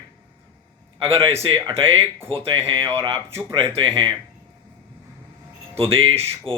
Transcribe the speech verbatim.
अगर ऐसे अटैक होते हैं और आप चुप रहते हैं तो देश को